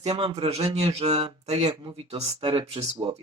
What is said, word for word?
Ja mam wrażenie, że tak jak mówi to stare przysłowie,